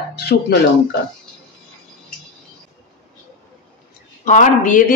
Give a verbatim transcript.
শুকনো লঙ্কা আর দিয়ে